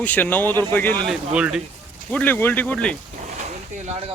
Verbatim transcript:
नव्वद रुपये गेलेली गोल्डी. कुठली गोल्डी कुठली?